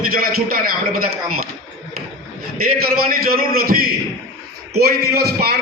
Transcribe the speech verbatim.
જણા છૂટા ને આપણે બધા કામમાં. એ કરવાની જરૂર નથી. કોઈ દિવસ પાર